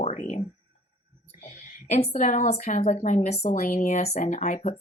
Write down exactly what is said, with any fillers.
forty. Incidental is kind of like my miscellaneous, and I put